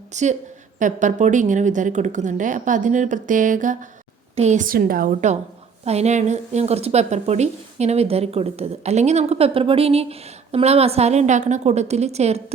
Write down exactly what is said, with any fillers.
കുറച്ച് പെപ്പർ പൊടി ഇങ്ങനെ വിതറി കൊടുക്കുന്നുണ്ട്. അപ്പോൾ അതിനൊരു പ്രത്യേക ടേസ്റ്റ് ഉണ്ടാവും കേട്ടോ. അപ്പോൾ അതിനാണ് ഞാൻ കുറച്ച് പെപ്പർ പൊടി ഇങ്ങനെ വിതറി കൊടുത്തത്. അല്ലെങ്കിൽ നമുക്ക് പെപ്പർ പൊടി ഇനി നമ്മൾ ആ മസാല ഉണ്ടാക്കുന്ന കൂട്ടത്തിൽ ചേർത്ത്